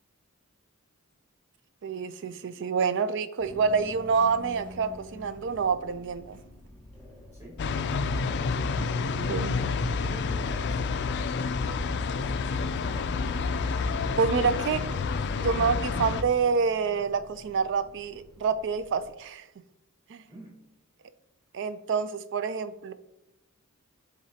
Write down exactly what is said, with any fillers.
Sí, sí, sí, sí, bueno, rico. Igual ahí uno a medida que va cocinando, uno va aprendiendo. Pues mira que yo me volví fan de la cocina rapi- rápida y fácil. Entonces, por ejemplo,